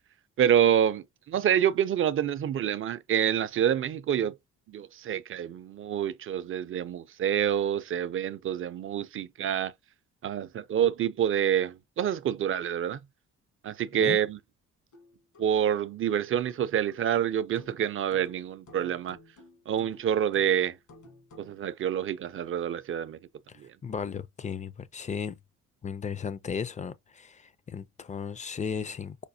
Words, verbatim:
Pero, no sé, yo pienso que no tendrás un problema. En la Ciudad de México yo, yo sé que hay muchos, desde museos, eventos de música, hasta todo tipo de cosas culturales, ¿verdad? Así Ujú. que por diversión y socializar, yo pienso que no va a haber ningún problema. O un chorro de cosas arqueológicas alrededor de la Ciudad de México también. Vale, ok, me parece muy interesante eso, ¿no? Entonces, en